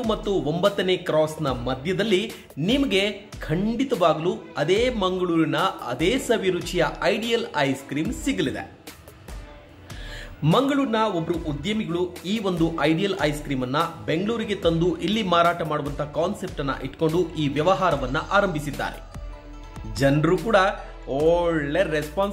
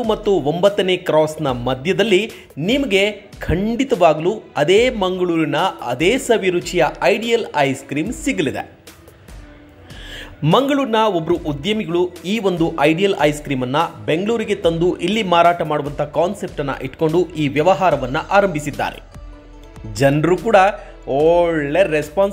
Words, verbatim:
ಮತ್ತು ಒಂಬತ್ತನೇ ಕ್ರಾಸ್ನ ಮಧ್ಯದಲ್ಲಿ ನಿಮಗೆ ಖಂಡಿತವಾಗ್ಲೂ ಅದೇ ಮಂಗಳೂರಿನ ಅದೇ ಸವಿರುಚಿಯ ಐಡಿಯಲ್ ಐಸ್ ಕ್ರೀಮ್ ಸಿಗಲಿದೆ. ಮಂಗಳೂರಿನ ಒಬ್ಬರು ಉದ್ಯಮಿಗಳು ಈ ಒಂದು ಐಡಿಯಲ್ ಐಸ್ ಕ್ರೀಮ್ ಅನ್ನ ಬೆಂಗಳೂರಿಗೆ ತಂದು ಇಲ್ಲಿ ಮಾರಾಟ ಮಾಡುವಂತ ಕಾನ್ಸೆಪ್ಟ್ ಅನ್ನ ಇಟ್ಕೊಂಡು ಈ ವ್ಯವಹಾರವನ್ನ ಆರಂಭಿಸಿದ್ದಾರೆ. ಜನರು ಕೂಡ ಒಳ್ಳೆ ರೆಸ್ಪಾನ್ಸ್